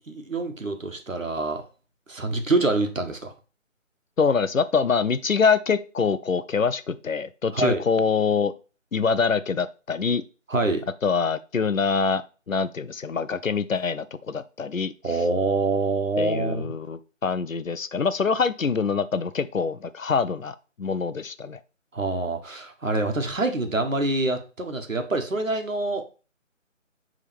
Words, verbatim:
よんキロとしたらさんじゅっキロ以上歩いたんですか？そうなんです。あとはまあ道が結構こう険しくて、途中はいこう岩だらけだったり、はいあとは急な、なんていうんですかね、まあ崖みたいなとこだったりっていおーう感じですかね。まあそれをハイキングの中でも結構なんかハードなものでしたね。ああ、あれ私ハイキングってあんまりやったことないですけど、やっぱりそれなりの